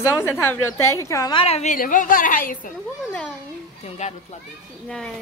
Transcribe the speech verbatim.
Vamos entrar na biblioteca, que é uma maravilha. Vamos embora, Raíssa. Não vamos, não. Tem um garoto lá dentro. Não.